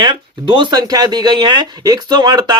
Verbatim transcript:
हैं, दो संख्या दी गई हैं, एक सौ अड़तालीस